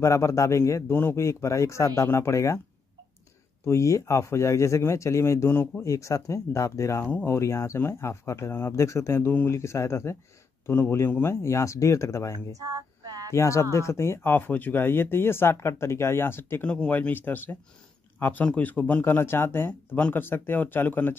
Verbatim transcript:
बराबर दाबेंगे, दोनों को एक बराबर एक साथ दाबना पड़ेगा तो ये ऑफ हो जाएगा। जैसे कि मैं चलिए मैं दोनों को एक साथ में दाब दे रहा हूँ और यहाँ से मैं ऑफ कर ले रहा हूँ। आप देख सकते हैं दो उंगली की सहायता से दोनों वॉल्यूम को मैं यहाँ से डेढ़ तक दबाएंगे तो यहाँ से आप देख सकते हैं ये ऑफ हो चुका है। ये तो ये शॉर्टकट तरीका है। यहाँ से टेक्नो मोबाइल में इस तरह से ऑप्शन को इसको बंद करना चाहते हैं तो बंद कर सकते हैं और चालू करना